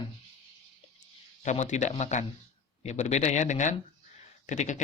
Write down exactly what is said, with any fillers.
kamu tidak makan. Ya, berbeda ya dengan ketika